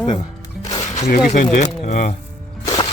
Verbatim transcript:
그럼 여기서 이제 어,